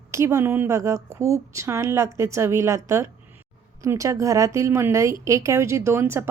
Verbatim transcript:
नक्की बनवून बघा, खूप छान लागते चवीला. तर तुमच्या घरातील मंडळी एक ऐवजी दोन चपाती